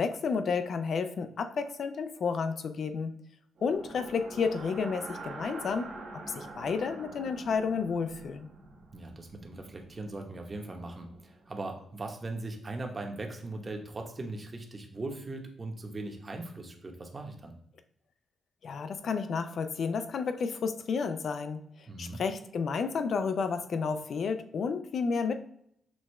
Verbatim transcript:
Wechselmodell kann helfen, abwechselnd den Vorrang zu geben und reflektiert regelmäßig gemeinsam, ob sich beide mit den Entscheidungen wohlfühlen. Ja, das mit dem Reflektieren sollten wir auf jeden Fall machen. Aber was, wenn sich einer beim Wechselmodell trotzdem nicht richtig wohlfühlt und zu wenig Einfluss spürt? Was mache ich dann? Ja, das kann ich nachvollziehen. Das kann wirklich frustrierend sein. Mhm. Sprecht gemeinsam darüber, was genau fehlt und wie mehr